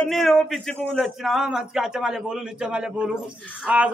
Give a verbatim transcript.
నేను పిచ్చి పువ్వులు వచ్చినా మంచిగా అచ్చమల్లె పూలు నిచ్చమల్లె పూలు